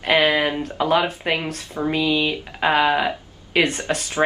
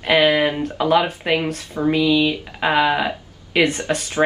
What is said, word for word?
and a lot of things for me uh, is a strength.